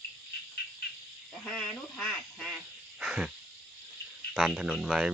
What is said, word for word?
หานุธาตุหาตันถนนไว้